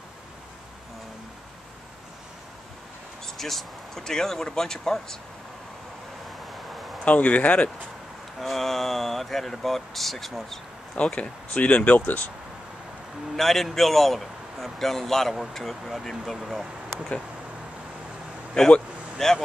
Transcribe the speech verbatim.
Um, it's just put together with a bunch of parts. How long have you had it? Uh, I've had it about six months. Okay, so you didn't build this? No, I didn't build all of it. I've done a lot of work to it, but I didn't build it all. Okay. And that, what? That